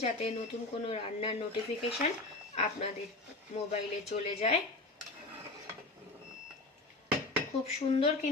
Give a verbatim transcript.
যাতে নতুন কোনো রান্নার নোটিফিকেশন আপনাদের মোবাইলে চলে যায়। খুব সুন্দর।